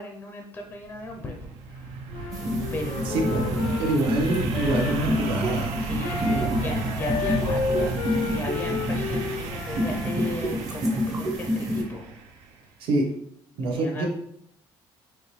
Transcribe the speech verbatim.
en un entorno lleno de hombres. Pero... Sí, pero igual, igual ya, ya había ya habían partido de cosas entre equipo. Sí, nosotros...